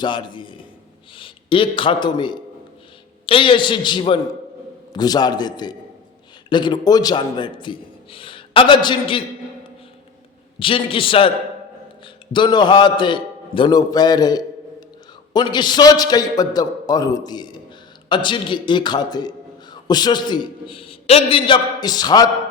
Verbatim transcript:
चार दिए। एक खातों में कई ऐसे जीवन गुजार देते, लेकिन वो जान बैठती अगर जिनकी जिनकी साथ दोनों हाथ है, दोनों पैर है, उनकी सोच कई एकदम और होती है। और जिनकी एक हाथ है, वो सोचती एक दिन जब इस हाथ